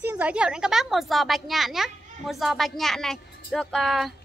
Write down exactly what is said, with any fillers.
Xin giới thiệu đến các bác một giò bạch nhạn nhé. Một giò bạch nhạn này được uh,